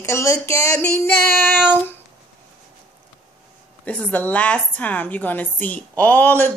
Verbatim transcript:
Take a look at me now. This is the last time you're going to see all of